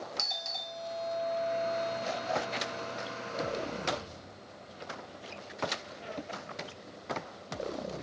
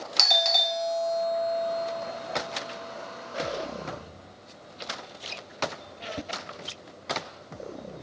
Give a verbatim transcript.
(no speech)